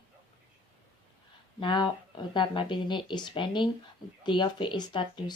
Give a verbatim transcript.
Now that my business is expanding, the office is starting to